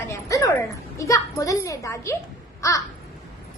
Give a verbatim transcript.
ಅಂತ ನೋಡೋಣ. ಈಗ ಮೊದಲನೇದಾಗಿ ಆ